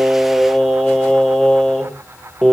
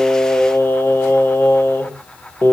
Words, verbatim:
(no speech)